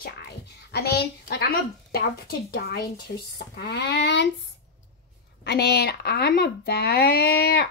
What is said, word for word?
die. I mean, like, I'm about to die in two seconds. I mean, I'm a very...